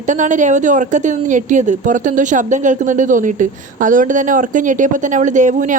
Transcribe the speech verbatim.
പെട്ടെന്നാണ് രേവതി ഉറക്കത്തിൽ നിന്ന് ഞെട്ടിയത്. പുറത്തെന്തോ ശബ്ദം കേൾക്കുന്നുണ്ട് തോന്നിയിട്ട്. അതുകൊണ്ട് തന്നെ ഉറക്കം ഞെട്ടിയപ്പോൾ തന്നെ അവൾ ദേവുവിനെ